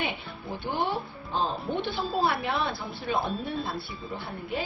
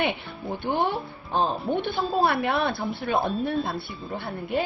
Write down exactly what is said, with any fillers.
모두 어, 모두 성공하면 점수를 얻는 방식으로 하는 게